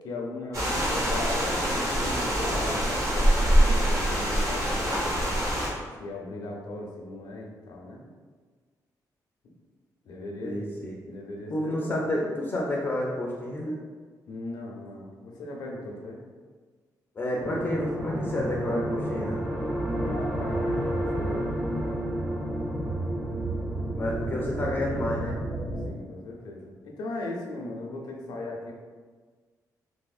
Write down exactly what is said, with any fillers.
que alguna si è obbligatorio, si muoventa, le vedete? Sì, le vedete? O non sa, tu sa declarare posti? No, você já perguntou, foi? É, pra que, pra que serve declarar posti? Mas porque você tá ganhando mais, né? Sim, com certeza. Então é isso, meu mano. Eu vou ter que sair aqui.